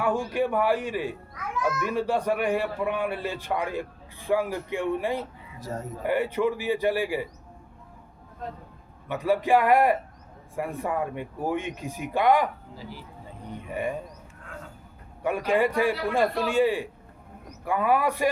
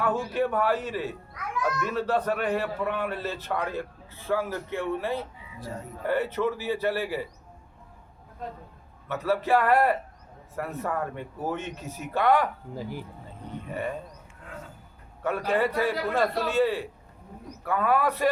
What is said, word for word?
आहू के भाई रे दिन दस रहे प्राण ले छाड़े संग केहू नहीं है, छोड़ दिए चले गए। मतलब क्या है, संसार में कोई किसी का नहीं नहीं है। कल कहे थे, पुनः सुनिए, कहां से